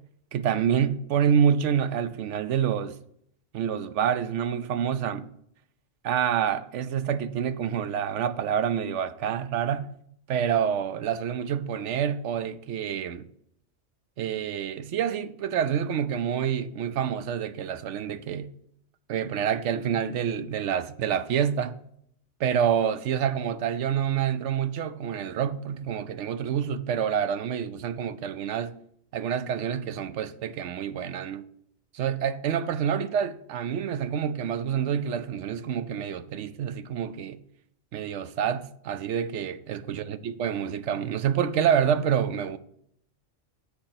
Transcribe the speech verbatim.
que también ponen mucho en- al final de los, en los bares, una muy famosa. Ah, es esta que tiene como la, una palabra medio acá rara, pero la suele mucho poner o de que, eh, sí, así, pues canciones como que muy, muy famosas de que la suelen de que eh, poner aquí al final del, de las, de la fiesta. Pero sí, o sea, como tal, yo no me adentro mucho como en el rock porque como que tengo otros gustos, pero la verdad no me disgustan como que algunas, algunas canciones que son pues de que muy buenas, ¿no? So, eh, en lo personal ahorita a mí me están como que más gustando de que las canciones como que medio tristes, así como que medio sads, así de que escucho ese tipo de música. No sé por qué la verdad, pero me gusta.